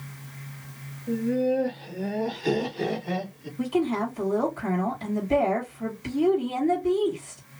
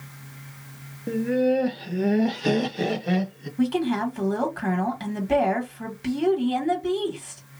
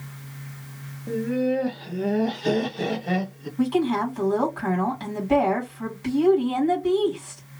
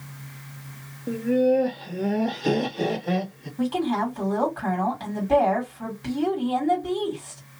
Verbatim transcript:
We can have the Little Colonel and the Bear for Beauty and the Beast.